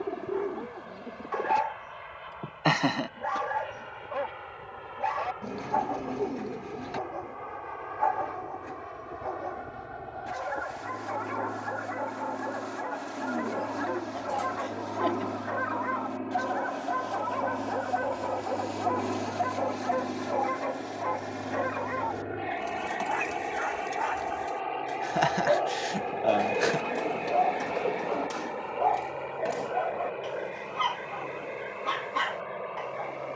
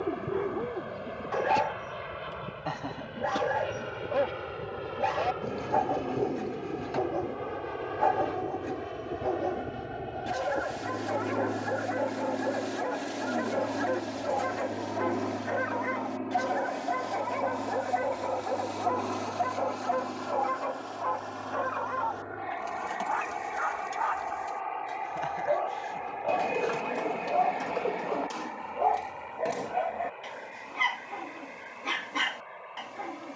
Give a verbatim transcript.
Uh,